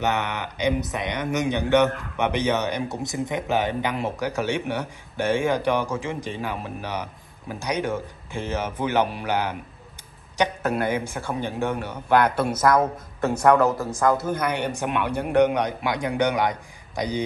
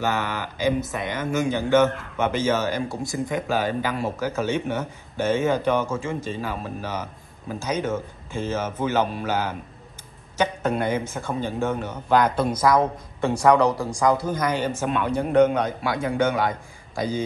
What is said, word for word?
là em sẽ ngưng nhận đơn. Và bây giờ em cũng xin phép là em đăng một cái clip nữa để cho cô chú anh chị nào mình mình thấy được thì vui lòng là chắc tuần này em sẽ không nhận đơn nữa, và tuần sau tuần sau đầu tuần sau thứ hai em sẽ mở nhận đơn lại mở nhận đơn lại tại vì